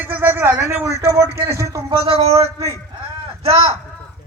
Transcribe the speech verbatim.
झाल्याने उलट बोट केल्याशिवाय तुंबाचा गौरव नाही जा